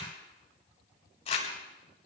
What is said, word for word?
(no speech)